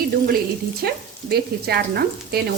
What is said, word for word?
ડુંગળી લીધી છે બે થી ચાર નંગ તેને